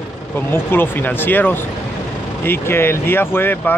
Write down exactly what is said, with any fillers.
con músculos financieros y que el día jueves va